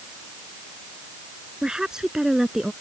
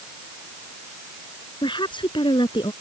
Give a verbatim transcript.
Perhaps we'd better let the